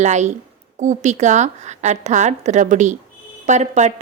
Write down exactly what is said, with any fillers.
लाई, कूपिका अर्थात रबड़ी, परपट